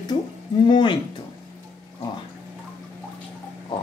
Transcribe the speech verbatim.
muito, muito. Ó.